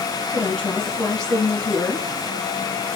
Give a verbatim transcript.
Could I try splash signal here?